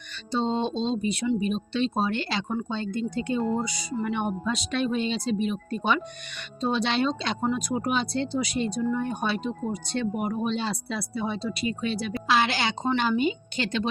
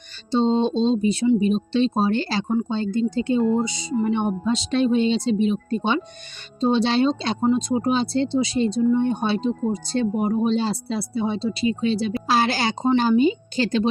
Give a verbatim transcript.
তো ও ভীষণ বিরক্তই করে। এখন কয়েকদিন থেকে ওর মানে অভ্যাসটাই হয়ে গেছে বিরক্তিকর। তো যাই হোক, এখনও ছোট আছে, তো সেই জন্যই হয়তো করছে, বড় হলে আস্তে আস্তে হয়তো ঠিক হয়ে যাবে। আর এখন আমি খেতে